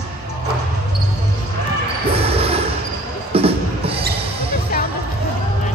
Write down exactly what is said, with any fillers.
(no speech)